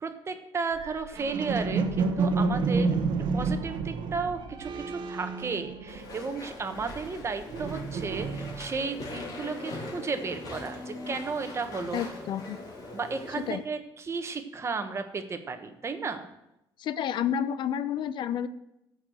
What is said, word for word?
প্রত্যেকটা ধরো ফেলিয়ারে কিন্তু আমাদের পজিটিভ দিকটাও কিছু কিছু থাকে, এবং আমাদেরই দায়িত্ব হচ্ছে সেই দিকগুলোকে খুঁজে বের করা যে কেন এটা হলো, একদম বা এখান সেটাই। থেকে কি শিক্ষা আমরা পেতে পারি, তাই না? সেটাই আমরা, আমার মনে হয় যে আমরা